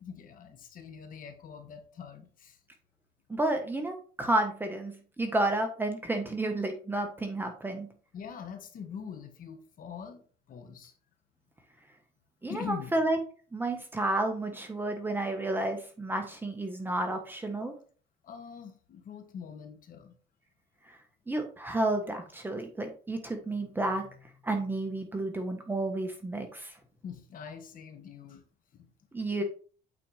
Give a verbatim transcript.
Yeah, I still hear the echo of that thud. But you know, confidence. You got up and continued like nothing happened. Yeah, that's the rule. If you fall, pose. You know, I feel like my style matured when I realized matching is not optional. uh, Growth moment. Uh, You helped actually. Like you took me black and navy blue don't always mix. I saved you. You